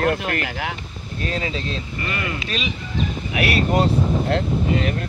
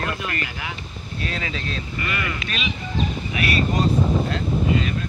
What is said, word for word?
your feet again and again mm. until eye goes. Eh? Mm. Everything.